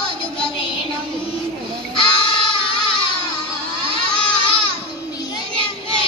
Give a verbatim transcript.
വേണം